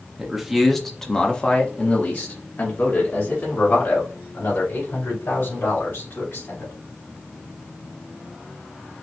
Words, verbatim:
It refused to modify it in the least, and voted, as if in bravado, another eight hundred thousand dollars to extend it.